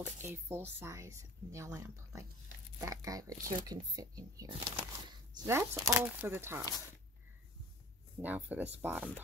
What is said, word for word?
a full-size nail lamp. Like that guy right here can fit in here. So that's all for the top. Now for this bottom part.